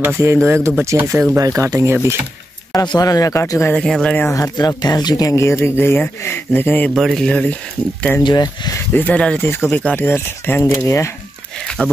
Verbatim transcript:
बस ये दो एक दो बच्चे ऐसे बैठ काटेंगे। अभी सारा सारा लड़ा काट चुका है। देखें लड़ियाँ हर तरफ फैल चुकी हैं, गिर गई हैं। देखें ये बड़ी लड़ी तैन जो है इधर डाली थी, इसको भी काट इधर फेंक दिया गया है। अब